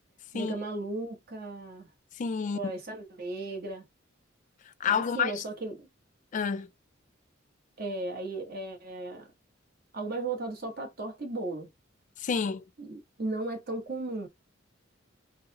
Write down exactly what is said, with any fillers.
Nega Sim, Maluca, sim. Floresta Negra. É Algo assim, né? mais. Só que Ah, é, aí é algo mais voltado só para torta e bolo. sim. E não é tão comum.